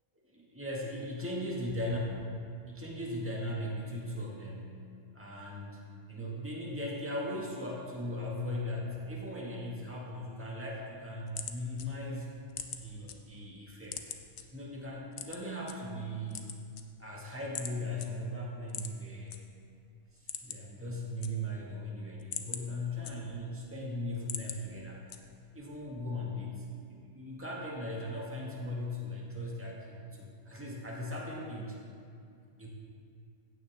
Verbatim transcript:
Yes, it, it changes the dyna- it changes the dynamic between two of them, and you know they need there, there are ways to, to avoid that. Even when it happens, you can like you can minimize the the effect. You know, you can it doesn't have to be as hybrid as you know back when you were yeah, just newly married or when you were dating. But you can try and you know, spend meaningful time together, even go on dates. You you can't think that you cannot find somebody to entrust their kid to. At least at a certain age, you